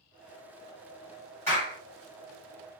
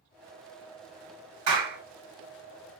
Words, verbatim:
(no speech)